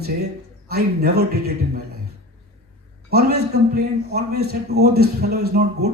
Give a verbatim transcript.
say, I never did it in my life. Always complained, always said, oh, this fellow is not good.